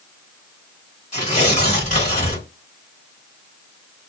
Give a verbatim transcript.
(no speech)